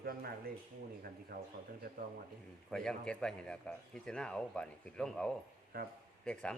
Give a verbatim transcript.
ส่วนมากเลขคู่นี่คันที่เขาเขาตั้งแต่ตองวัดนี่ข่อยย้ำเจ็ดไปเห็นแล้วก็พิจารณาเอาบาดนี้คือลงเอาครับเลขสาม